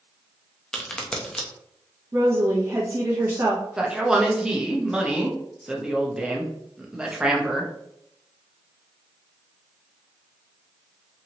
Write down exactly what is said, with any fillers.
Rosalie had seated herself. "Such a one is he, Money," said the old dame, "the tramper."